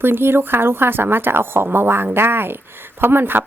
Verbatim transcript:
พื้นที่ลูกค้าลูกค้าสามารถจะเอาของมาวางได้เพราะมันพับ